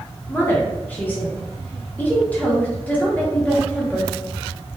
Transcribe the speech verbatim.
Mother, she said, eating toast does not make me better-tempered.